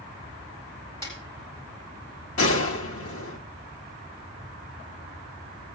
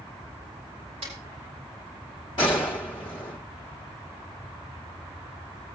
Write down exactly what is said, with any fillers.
(no speech)